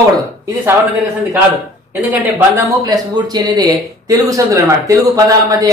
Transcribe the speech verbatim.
ఇది సవర్ణ దీర్ఘ సంధి కాదు. ఎందుకంటే బంధము ప్లస్ ఊడ్చి అనేది తెలుగు సంధులు అనమాట. తెలుగు పదాల మధ్య